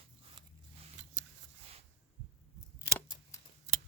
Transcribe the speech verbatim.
(no speech)